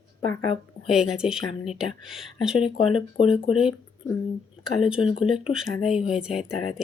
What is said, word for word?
পাকা হয়ে গেছে সামনেটা। আসলে কলপ করে করে কালো চুলগুলো একটু সাদাই হয়ে যায় তাড়াতাড়ি।